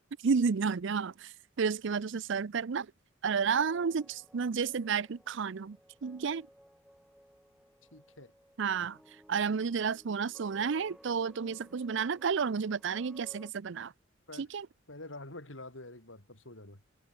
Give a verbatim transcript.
दुनिया गया। फिर उसके बाद उसे सर्व करना और आराम से मजे से बैठ कर खाना। ठीक है। ठीक है। हाँ। और अब मुझे जरा सोना सोना है, तो तुम ये सब कुछ बनाना कल और मुझे बताना कि कैसे कैसे बना। प- ठीक है। पहले राजमा खिला दो यार एक बार, तब सो जाना।